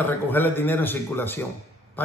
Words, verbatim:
recoger el dinero en circulación.